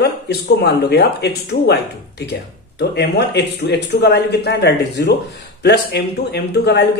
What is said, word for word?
इसको मान लोगे आप एक्स टू वाई टू, ठीक है। तो M one x to, x to का वैल्यू कितना है that is zero, plus M to, M to का वैल्यू